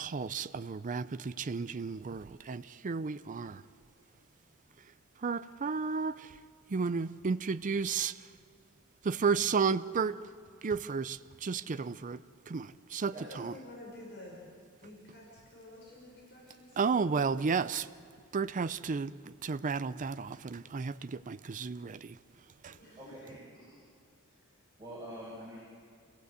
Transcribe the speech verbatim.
pulse of a rapidly changing world. And here we are. Bert, Bert, you want to introduce the first song? Bert, you're first. Just get over it. Come on, set the tone. Oh, well, yes. Bert has to, to rattle that off, and I have to get my kazoo ready. Okay. Well, uh, I mean,